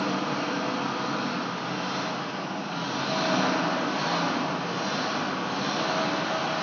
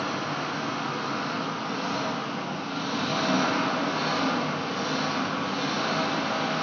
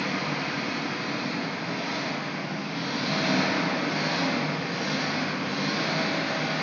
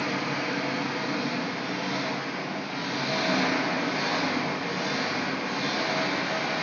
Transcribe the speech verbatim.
(no speech)